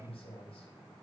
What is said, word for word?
themselves